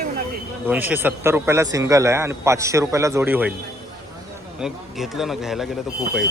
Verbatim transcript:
दोनशे सत्तर रुपयाला सिंगल आहे आणि पाचशे रुपयाला जोडी होईल. घेतलं ना, घ्यायला गेलं तर खूप आहे.